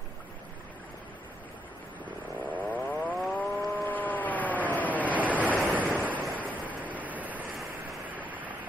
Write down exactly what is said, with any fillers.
(no speech)